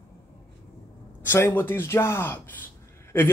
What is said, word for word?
Same with these jobs.